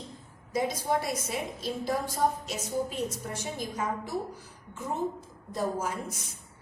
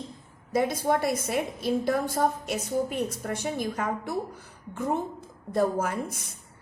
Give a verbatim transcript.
that is what I said. In terms of S O P expression, you have to group the ones